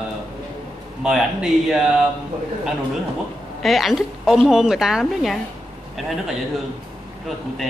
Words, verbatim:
Mời ảnh đi uh, ăn đồ nướng Hàn Quốc. Ê, ảnh thích ôm hôn người ta lắm đó nha. Em thấy rất là dễ thương, rất là cute.